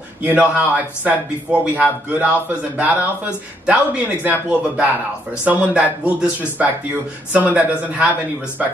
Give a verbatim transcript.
You know how I've said before we have good alphas and bad alphas? That would be an example of a bad alpha. Someone that will disrespect you, someone that doesn't have any respect